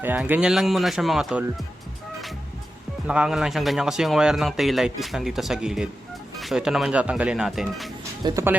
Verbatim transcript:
Ayan, ganyan lang muna siya mga tol. Nakangan lang siyang ganyan kasi yung wire ng taillight is nandito sa gilid. So ito naman tatanggalin natin. So ito pala